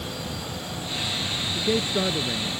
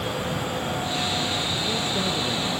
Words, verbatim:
Don't start the rain.